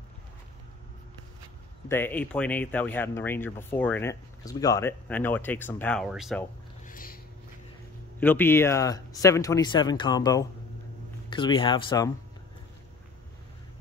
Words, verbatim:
the eight point eight that we had in the Ranger before in it, because we got it. I know it takes some power, so it'll be a seven twenty-seven combo because we have some.